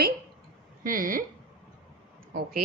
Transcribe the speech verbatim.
Hmm. Okay.